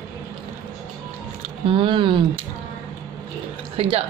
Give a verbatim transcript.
Hmm. Sedap.